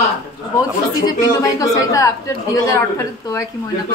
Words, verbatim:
बहुत खुशी जे पिन्नु भाई को सहित आफ्टर दुई हजार अठारह तोआखी महिना